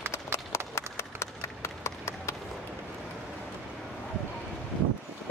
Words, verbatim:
(no speech)